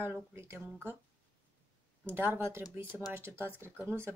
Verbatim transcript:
locului de muncă, dar va trebui să mai așteptați, cred că nu se